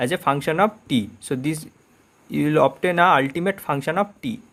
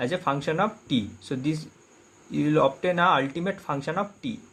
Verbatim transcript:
as a function of t. So this you will obtain a ultimate function of t.